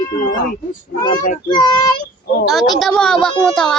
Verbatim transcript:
Mabait na. Oh, tignan mo, hawak mo to, ha?